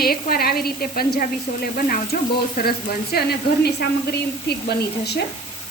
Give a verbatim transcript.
એકવાર આવી રીતે પંજાબી છોલે બનાવજો, બહુ સરસ બનશે અને ઘરની સામગ્રીથી જ બની જશે.